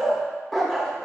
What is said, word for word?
(no speech)